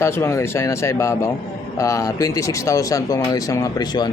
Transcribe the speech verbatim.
Tapos mga guys, ay nasa ibabaw. Uh, twenty-six thousand po mga guys sa mga presyon.